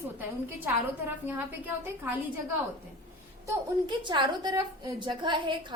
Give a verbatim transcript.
होता है, उनके चारों तरफ यहाँ पे क्या होते हैं, खाली जगह होते हैं, तो उनके चारों तरफ जगह है,